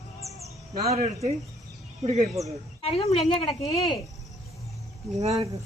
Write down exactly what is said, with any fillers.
நார் எடுத்து பிடிக்கிறது போட்டுறது. அருகம்புல் எங்கே கிடக்கு? இதுதான் இருக்கு.